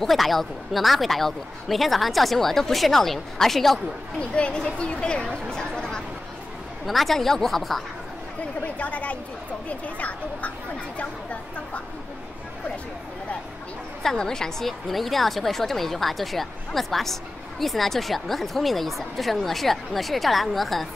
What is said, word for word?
不会打腰鼓，我妈会打腰鼓，每天早上叫醒我都不是闹铃，而是腰鼓。你对那些地域黑的人有什么想说的吗？我妈教你腰鼓好不好？所以你可不可以教大家一句走遍天下都不怕，混迹江湖的脏话，或者是你们的俚语？在我们陕西，你们一定要学会说这么一句话，就是我是瓜西，意思呢就是我很聪明的意思，就是我是我是这儿来我很